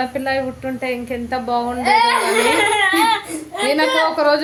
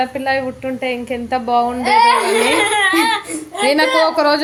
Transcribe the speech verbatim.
పిల్ల పుట్టుంటే ఇంకెంత బాగుండేది. నేను ఒక రోజు